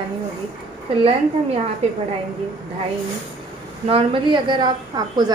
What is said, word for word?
होगी। तो लेंथ हम यहाँ पे बढ़ाएंगे ढाई इंच। नॉर्मली अगर आप आपको